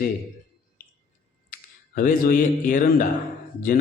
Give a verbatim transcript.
છે. હવે જોઈએ એરંડા, જેના